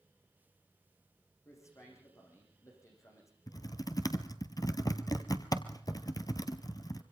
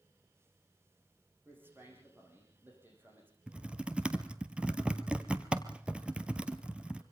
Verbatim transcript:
Ruth sprang to the pony, lifted from its